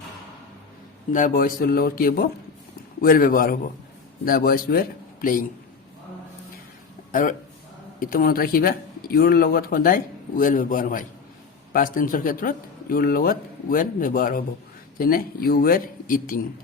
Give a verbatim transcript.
the boys ওর লগত কি হ'ব ওৱেৰ ব্যৱহাৰ হ'ব দ্য বয়েজ ওৱেৰ প্লেয়িং আৰু এইটো মনত ৰাখিবা ইউৰ লগত সদায় ওৱেৰ ব্যৱহাৰ হয় পাষ্ট টেন্সৰ ক্ষেত্ৰত ইউৰ লগত ওৱেৰ ব্যৱহাৰ হ'ব যেনে ইউ ওৱেৰ ইটিং